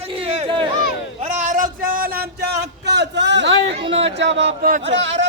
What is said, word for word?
बरं आरक्षण आमच्या हक्काचं नाही कुणाच्या बापाचं.